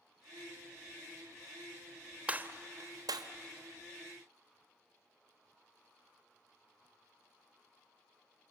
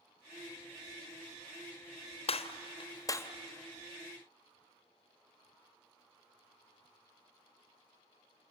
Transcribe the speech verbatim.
(no speech)